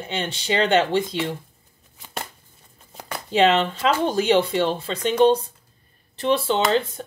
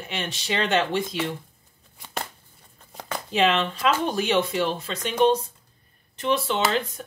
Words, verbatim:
and share that with you. Yeah, how will Leo feel for singles? Two of Swords,